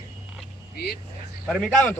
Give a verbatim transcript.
वीर, बरं मी काय म्हणतो